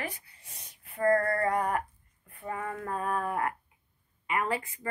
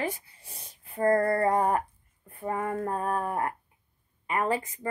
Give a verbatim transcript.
for uh, from uh, Alex